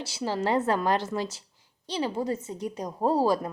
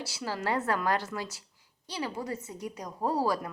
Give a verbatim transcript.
точно не замерзнуть і не будуть сидіти голодними.